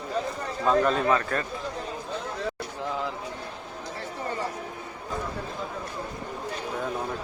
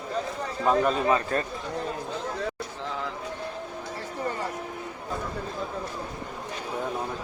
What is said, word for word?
বাঙালি market. অনেক